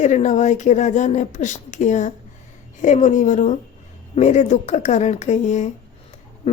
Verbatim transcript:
फिर नवाई के राजा ने प्रश्न किया, हे मुनिवरों, मेरे दुख का कारण कहिए।